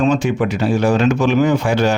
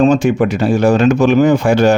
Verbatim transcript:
தீப்பற்றிட்டோம். இதில் ரெண்டு பொருளுமே ஃபயர்